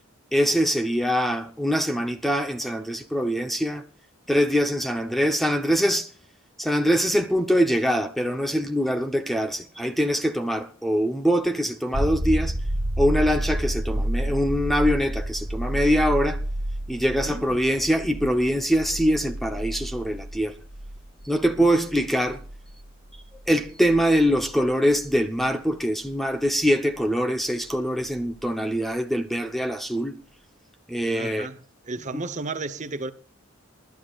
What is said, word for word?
Ese sería una semanita en San Andrés y Providencia, tres días en San Andrés. San Andrés es, San Andrés es el punto de llegada, pero no es el lugar donde quedarse. Ahí tienes que tomar o un bote que se toma dos días o una lancha que se toma, una avioneta que se toma media hora y llegas a Providencia, y Providencia sí es el paraíso sobre la tierra. No te puedo explicar el tema de los colores del mar, porque es un mar de siete colores, seis colores en tonalidades del verde al azul. Eh, el famoso mar de siete colores.